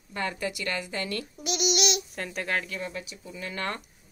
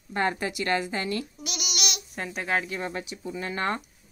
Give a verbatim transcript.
भारताची राजधानी दिल्ली. संत गाडगे बाबाचे पूर्ण नाव